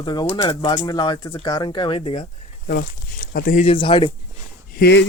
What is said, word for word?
उन्हाळ्यात बाग न लावायचं त्याचं कारण काय माहिती आहे का? आता हे जे झाड आहे हे